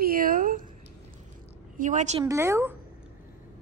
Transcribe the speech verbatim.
You? You watching Blue?